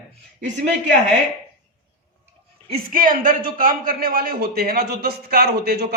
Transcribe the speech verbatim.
इसमें क्या है, इसके अंदर जो काम करने वाले होते हैं ना, जो दस्तकार होते हैं, जो